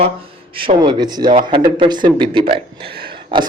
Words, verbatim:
সময় বেঁচে যাওয়া হান্ড্রেড পার্সেন্ট বৃদ্ধি পায়।